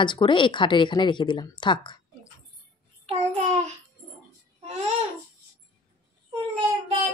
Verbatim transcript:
কাজ করে এই খাটের এখানে রেখে দিলাম, থাক।